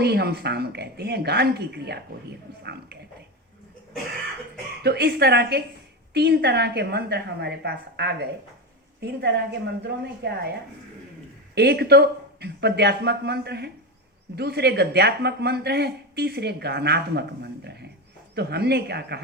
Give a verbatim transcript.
ही हम साम कहते हैं, गान की क्रिया को ही हम साम कहते हैं। तो इस तरह के तीन तरह के मंत्र हमारे पास आ गए। तीन तरह के मंत्रों में क्या आया, एक तो पद्यात्मक मंत्र है, दूसरे गद्यात्मक मंत्र हैं, तीसरे गानात्मक मंत्र हैं। तो हमने क्या कहा